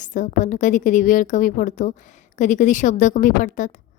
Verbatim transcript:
असतं, पण कधी कधी वेळ कमी पडतो, कधी कधी शब्द कमी पडतात.